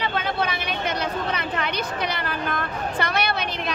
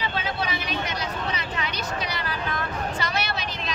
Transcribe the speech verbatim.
என்ன பண்ண போறாங்கன்னே தெரியல. சூப்பரா இருந்துச்சு. ஹரிஷ் கல்யாணம் அண்ணா செமையா பண்ணிருக்காங்க.